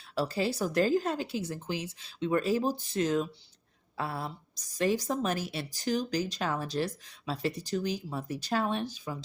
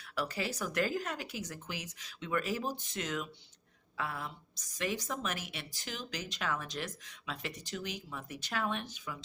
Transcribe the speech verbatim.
Okay, so there you have it, kings and queens. We were able to um, save some money in two big challenges. My fifty-two week monthly challenge from